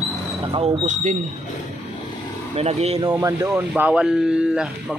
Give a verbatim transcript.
nakaubos din. May nagiinuman doon, bawal mag